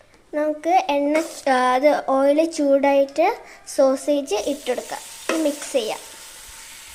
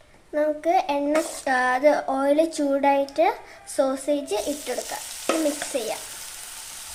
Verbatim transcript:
നമുക്ക് എണ്ണ അത് ഓയിൽ ചൂടായിട്ട് സോസേജ് ഇട്ടെടുക്കാം. മിക്സ് ചെയ്യാം.